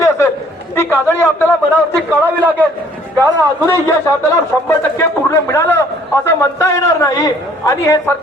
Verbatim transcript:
ती काजळी आपल्याला मनावरती काढावी लागेल, कारण अजूनही यश आपल्याला शंभर टक्के पूर्ण मिळालं असं म्हणता येणार नाही. आणि हे